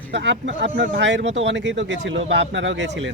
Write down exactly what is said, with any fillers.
তো আপনার ভাইয়ের মতো অনেকেই তো গেছিল বা আপনারাও গেছিলেন,